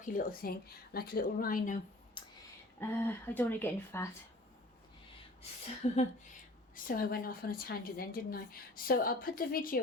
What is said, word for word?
little thing, like a little rhino. Uh, I don't want to get in fat. So, so I went off on a tangent then, didn't I? So I'll put the video